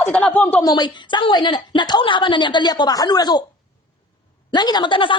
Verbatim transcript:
si tala pom tom no mai sang wai na na thau na ba na niam ta liap ko ba hanu ra so nang ki na mata na